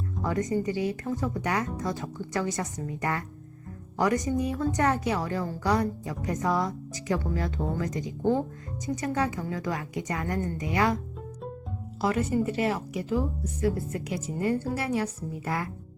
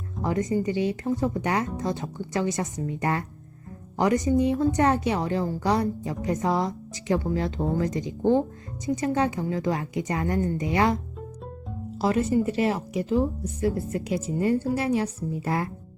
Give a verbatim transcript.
어르신들이 평소보다 더 적극적이셨습니다. 어르신이 혼자 하기 어려운 건 옆에서 지켜보며 도움을 드리고 칭찬과 격려도 아끼지 않았는데요. 어르신들의 어깨도 으쓱으쓱해지는 순간이었습니다.